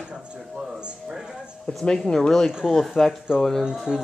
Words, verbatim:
It's making a really cool effect going in through